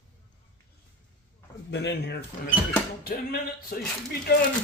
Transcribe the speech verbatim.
I've been in here for an additional ten minutes. They should be done.